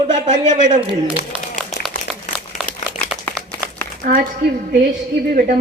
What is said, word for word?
तालियां मैडम के लिए। आज की देश की भी बेटा